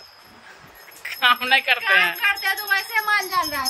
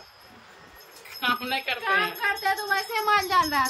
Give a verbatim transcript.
काम नहीं करते हैं, करते तो वैसे माल डाल रहा